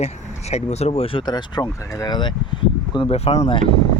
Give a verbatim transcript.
ষাট বছর বয়সেও তারা স্ট্রং থাকে, দেখা যায় কোনো ব্যাপারও নাই।